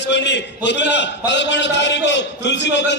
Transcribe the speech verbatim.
పొద్దున పదకొండో తారీఖు తులసి మొక్కలు